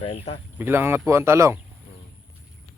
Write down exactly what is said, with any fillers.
thirty. Biglang angat po ang talong.